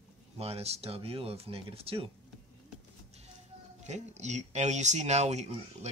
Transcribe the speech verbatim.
minus W of negative two. Okay, you, and you see now we like